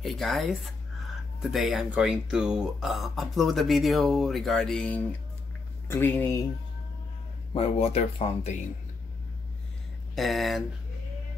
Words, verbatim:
Hey guys, today I'm going to uh, upload a video regarding cleaning my water fountain. And